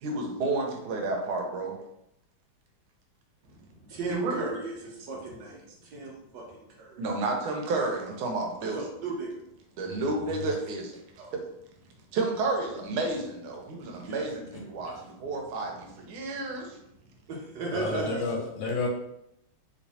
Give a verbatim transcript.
He was born to play that part, bro. Tim Curry is his fucking name. Tim fucking Curry. No, not Tim Curry. I'm talking about Bill. The new nigga. The new nigga is... Tim Curry is amazing, though. He was an amazing thing to watch. He glorified me for years. uh, nigga, nigga.